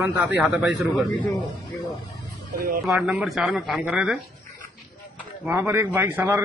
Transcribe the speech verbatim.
साथ ही हाथापाई शुरू कर दी। वार्ड नंबर चार में काम कर रहे थे, वहाँ पर एक बाइक सवार